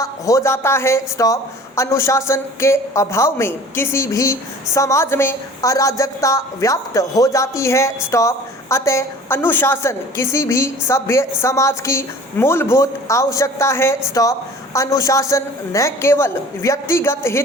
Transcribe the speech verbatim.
हो जाता है स्टॉप। अनुशासन के अभाव में किसी भी समाज में अराजकता व्याप्त हो जाती है स्टॉप। अतः अनुशासन किसी भी सभ्य समाज की मूलभूत आवश्यकता है स्टॉप। अनुशासन न केवल व्यक्तिगत हित